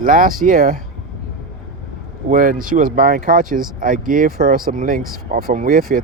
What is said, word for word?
Last year, when she was buying couches, I gave her some links from Wayfair